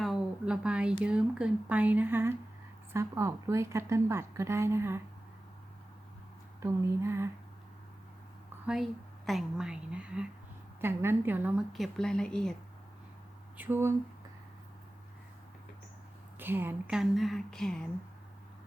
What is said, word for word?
เราระบายเยิ้มเกินไปนะคะซับออกด้วยคัตเติ้ลบัดก็ได้นะคะตรงนี้นะคะค่อยแต่งใหม่นะคะจากนั้นเดี๋ยวเรามาเก็บรายละเอียดช่วงแขนกันนะคะแขน